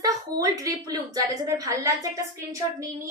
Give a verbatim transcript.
the whole drip look, যাদের যাদের ভালো লাগছে একটা স্ক্রিনশট নিয়ে নিয়ে